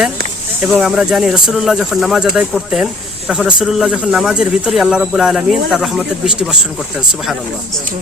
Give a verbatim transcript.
এবং আমরা জানি রাসূলুল্লাহ যখন নামাজ আদায় করতেন তখন রাসূলুল্লাহ যখন নামাজের ভিতরে আল্লাহ রাব্বুল আলামিন তার রহমতের বৃষ্টি বর্ষণ করতেন। সুবহানাল্লাহ।